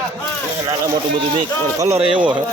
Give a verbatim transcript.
નાના મોટું બધું બે પણ કલર એવો છે